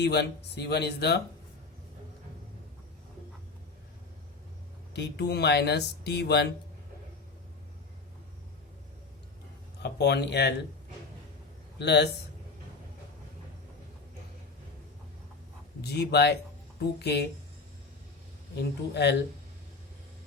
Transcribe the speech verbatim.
C one. C one is the T two minus T one upon L plus G by two K into L